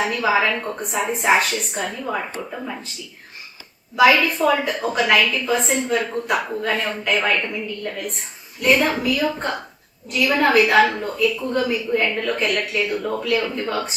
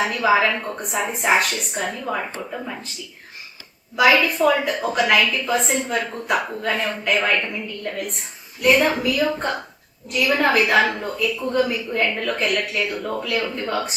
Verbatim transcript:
కానీ వారానికి ఒకసారి శాషెస్ కానీ వాడుకోవటం మంచిది. బై డిఫాల్ట్ ఒక నైంటీ పర్సెంట్ వరకు తక్కువగానే ఉంటాయి వైటమిన్ డి లెవెల్స్. లేదా మీ యొక్క జీవన విధానంలో ఎక్కువగా మీకు ఎండలోకి వెళ్ళట్లేదు, లోపలే ఉండి వర్క్స్